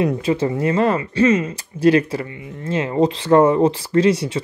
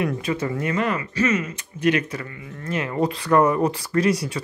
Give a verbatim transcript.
Что-то неме директор не отузга отуз бересин